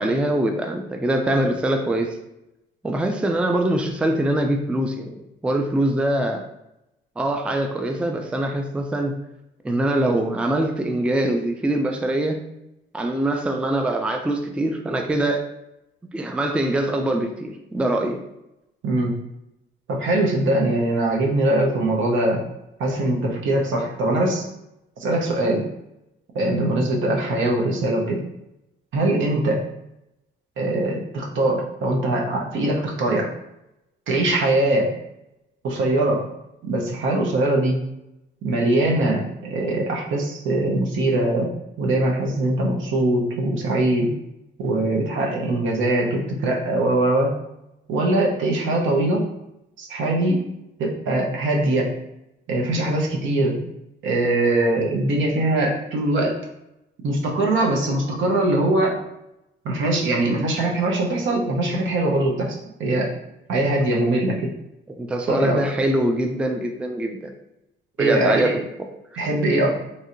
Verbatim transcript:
عليها، ويبقى انت كده بتعمل رساله كويسه. وبحس ان انا برضو مش رسالتي ان انا اجيب فلوس، يعني حوار الفلوس ده اه حاجه كويسه، بس انا احس مثلا ان انا لو عملت انجاز يفيد البشريه عن مثلا ان انا بقى معايا فلوس كتير، فانا كده عملت انجاز اكبر بكتير. ده رايي. امم طب حلو، صدقني يعني انا عاجبني رايك في الموضوع ده. حاسس ان تفكيرك صح. طب انا بس اسالك سؤال، آه، بمناسبه بقى الحياه والرساله وكده، هل انت آه، تختار لو انت ع- في ايدك تختار يعني تعيش حياه قصيره، بس الحياه القصيره دي مليانه آه، احداث آه، مثيره، ودايما حاسس ان انت مبسوط وسعيد وبتحقق انجازات وبتترقى و و و ولا تعيش حياه طويله بس الحياه دي تبقى هاديه، آه، مفيهاش احداث كتير، آه، الدنيا فيها طول الوقت مستقره، بس مستقره اللي هو ما فيهاش يعني ما فيهاش حاجات وحشه بتحصل، ما فيهاش حاجات حلوه برضو بتحصل، هي حياه هاديه ممله كده. انت سؤالك ده حلو جدا جدا جدا، ايه بجد بقى؟ عجبني. تحب ايه اكتر؟